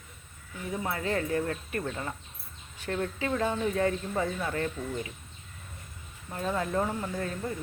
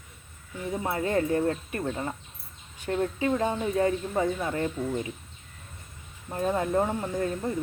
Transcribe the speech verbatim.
ഇത് മഴയല്ലേ, വെട്ടി വിടണം. പക്ഷേ വെട്ടി വിടാമെന്ന് വിചാരിക്കുമ്പോൾ അതിൽ നിറയെ പൂ വരും. മഴ നല്ലോണം വന്നു കഴിയുമ്പോൾ